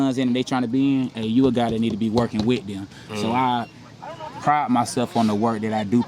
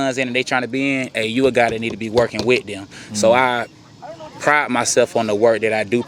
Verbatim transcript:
and they trying to be in, hey, you a guy that need to be working with them. Mm. So I pride myself on the work that I do.